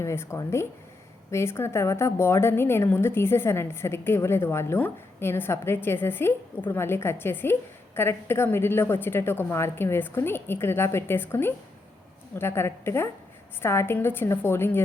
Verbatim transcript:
వేసుకోండి. వేసుకున్న తర్వాత బార్డర్ని నేను ముందు తీసేసానండి, సరిగ్గా ఇవ్వలేదు వాళ్ళు. నేను సపరేట్ చేసేసి ఇప్పుడు మళ్ళీ కట్ చేసి కరెక్ట్గా మిడిల్లోకి వచ్చేటట్టు ఒక మార్కింగ్ వేసుకుని ఇక్కడ ఇలా పెట్టేసుకుని ఇలా కరెక్ట్గా స్టార్టింగ్లో చిన్న ఫోల్డింగ్